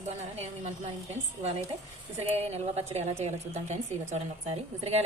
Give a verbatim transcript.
బాగున్నారా? నేను మీ అనుకున్నాను ఫ్రెండ్స్. ఇవాళైతే ఉసిరికాయ నిల్వ పచ్చడి ఎలా చేయాలో చూద్దాం ఫ్రెండ్స్. ఇక చూడండి ఒకసారి. ఉసిరికాయ